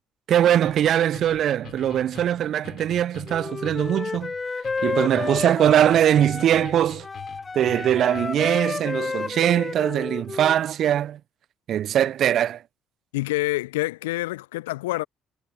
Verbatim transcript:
Qué bueno que ya venció la- lo venció la enfermedad que tenía, pues estaba sufriendo mucho. Y pues me puse a acordarme de mis tiempos de, de la niñez, en los ochentas, de la infancia, etcétera. ¿Y qué, qué, qué, recu- qué te acuerdas?